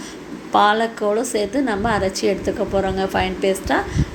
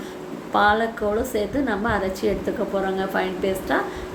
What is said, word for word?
பாலக்கோடு சேர்த்து நம்ம அரைச்சி எடுத்துக்க போகிறோங்க ஃபைன் பேஸ்ட்டாக.